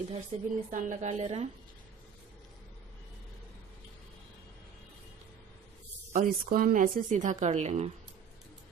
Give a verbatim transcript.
इधर से भी निशान लगा ले रहे हैं और इसको हम ऐसे सीधा कर लेंगे।